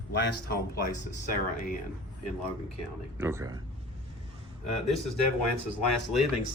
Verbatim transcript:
last home place is Sarah Ann in Logan County. Okay. Uh, this is Deborah Lance's last living